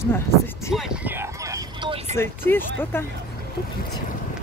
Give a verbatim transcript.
Нужно зайти, зайти что-то купить.